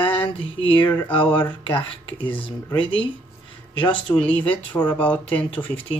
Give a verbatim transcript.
And here our kahk is ready. Just to leave it for about ten to fifteen